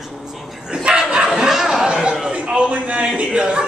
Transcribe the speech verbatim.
The only name he does.